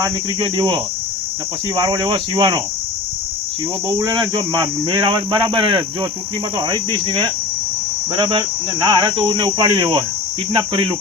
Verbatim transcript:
બહાર નીકળી ગયો દેવો ને પછી વારો લેવો શિવાનો. શિવો બહુ લે ને જો મેર આવે બરાબર, જો ચૂંટણીમાં તો હરી જ દઈશ ને બરાબર, ને ના હારે તો ને ઉપાડી લેવો, કિડનેપ કરી લું.